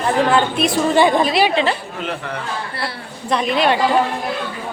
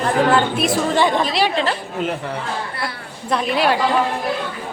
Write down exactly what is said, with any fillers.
अजून आरती सुरू झाली नाही वाटतं ना? झाली नाही वाटतं.